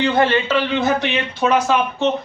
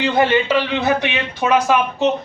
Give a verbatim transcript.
view है, lateral view है, तो ये थोड़ा सा आपको